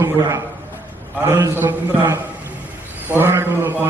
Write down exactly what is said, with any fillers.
కూడా ఆ రోజు స్వతంత్ర పోరాటంలో